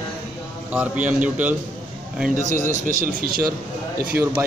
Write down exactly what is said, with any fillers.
R P M neutral, and this is a special feature if your bike